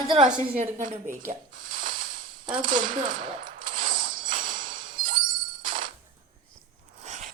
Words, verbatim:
അഞ്ച് പ്രാവശ്യം ചെറുക്കണ്ട് ഉപയോഗിക്കാം. അത് കൊണ്ടു നമ്മളെ